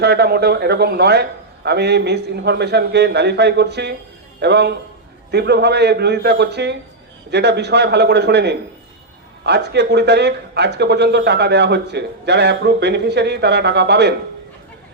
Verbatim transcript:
বিষয়টা মোটেও এরকম নয়। আমি এই মিস ইনফরমেশনকে নালিফাই করছি এবং তীব্রভাবে এর বিরোধিতা করছি। যেটা বিষয় ভালো করে শুনে নিন। আজকে কুড়ি তারিখ, আজকে পর্যন্ত টাকা দেওয়া হচ্ছে। যারা অ্যাপ্রুভ বেনিফিশিয়ারি তারা টাকা পাবেন।